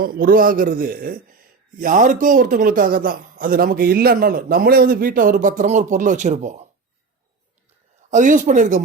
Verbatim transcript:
உருவாகிறது யாருக்கோ ஒருத்தவங்களுக்காக தான். அது நமக்கு இல்லைன்னாலும் நம்மளே வந்து வீட்டை ஒரு பத்திரமா ஒரு பொருளை வச்சுருப்போம், அது யூஸ் பண்ணியிருக்க